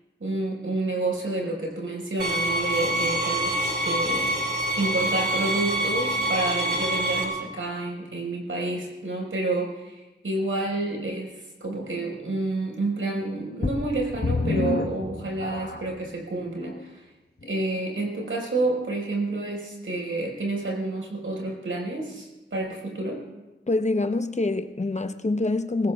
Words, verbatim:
un, un negocio de lo que tú mencionas, ¿no? De, de tal vez eh, importar productos para yo venderlos acá en, en mi país, ¿no? Pero igual es como que un, un plan no muy lejano, pero ojalá espero que se cumpla. Eh, en tu caso, por ejemplo, este, ¿tienes algunos otros planes para el futuro? Pues digamos que más que un plan es como